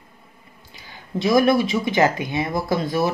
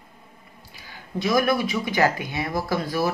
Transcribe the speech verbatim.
जो लोग झुक जाते हैं वो कमज़ोर